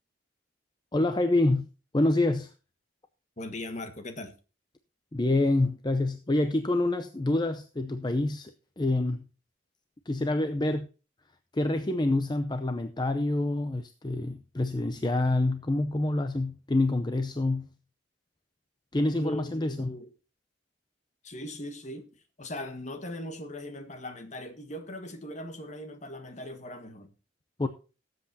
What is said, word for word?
Hola Javi, buenos días. Buen día, Marco, ¿qué tal? Bien, gracias. Oye, aquí con unas dudas de tu país. em, quisiera ver, ver qué régimen usan, parlamentario, este, presidencial, cómo, cómo lo hacen. ¿Tienen congreso? ¿Tienes información de eso? Mm, Sí, sí, sí. O sea, no tenemos un régimen parlamentario y yo creo que si tuviéramos un régimen parlamentario fuera mejor.